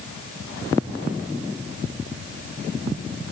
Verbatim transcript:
(no speech)